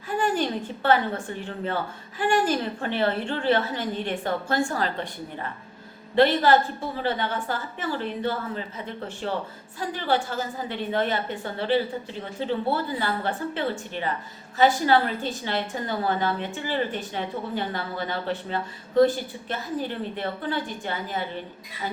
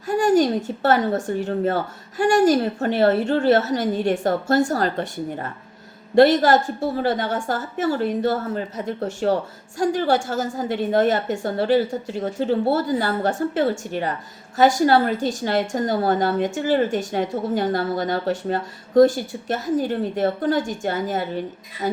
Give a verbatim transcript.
하나님이 기뻐하는 것을 이루며 하나님이 보내어 이루려 하는 일에서 번성할 것이니라. 너희가 기쁨으로 나가서 합병으로 인도함을 받을 것이요 산들과 작은 산들이 너희 앞에서 노래를 터뜨리고 들은 모든 나무가 손뼉을 치리라. 가시나무를 대신하여 젖나무가 나오며 찔레를 대신하여 도금냥나무가 나올 것이며 그것이 주께 한 이름이 되어 끊어지지 아니하리니